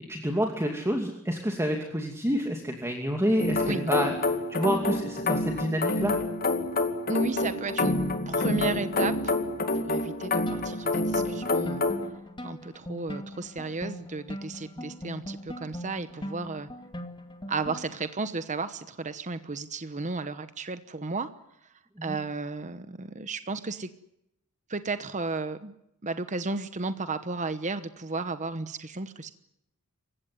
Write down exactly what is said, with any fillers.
et tu te demandes quelque chose, est-ce que ça va être positif? Est-ce qu'elle va ignorer? Est-ce qu'elle Oui. va tu vois un peu, c'est c'est dans cette dynamique-là? Oui, ça peut être une première étape pour éviter de partir sur des discussions, heu, un peu trop, heu, trop sérieuses, de de d'essayer de tester un petit peu comme ça et pouvoir, heu, avoir cette réponse de savoir si cette relation est positive ou non à l'heure actuelle pour moi. Mmh mh. Heu, je pense que c'est peut-être, heu, bah, l'occasion justement par rapport à hier de pouvoir avoir une discussion parce que c'est